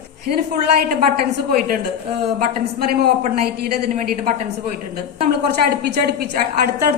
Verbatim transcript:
ഇതിന് ഫുള്ളായിട്ട് ബട്ടൺസ് പോയിട്ടുണ്ട്. ബട്ടൺസ് എന്ന് പറയുമ്പോൾ ഓപ്പൺ നൈറ്റിയുടെ ഇതിന് വേണ്ടിയിട്ട് ബട്ടൺസ് പോയിട്ടുണ്ട്. നമ്മൾ കുറച്ച് അടുപ്പിച്ച് അടുപ്പിച്ച് അടുത്തടുത്ത്